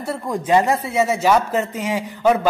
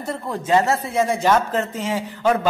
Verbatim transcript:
मंत्र को ज्यादा से ज्यादा जाप करते हैं और